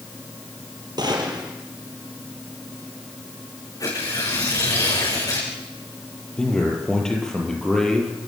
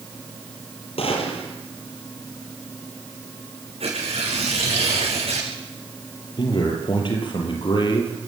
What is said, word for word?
Finger pointed from the grave